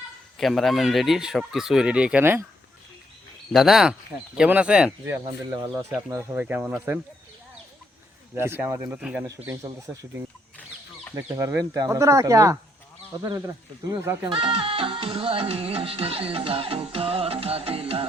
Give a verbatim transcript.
Cameraman ready, সব কিছু ready এখানে। দাদা কেমন আছেন? জি আলহামদুলিল্লাহ ভালো আছি, আপনারা সবাই কেমন আছেন? আজকে আমাদের নতুন গানের শুটিং চলতেছে, শুটিং দেখতে পারবেন। তুমিও যাও ক্যামেরা।